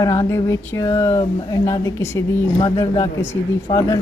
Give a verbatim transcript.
ਘਰਾਂ ਦੇ ਵਿੱਚ ਇਹਨਾਂ ਦੇ ਕਿਸੇ ਦੀ ਮਦਰ ਦਾ, ਕਿਸੇ ਦੀ ਫਾਦਰ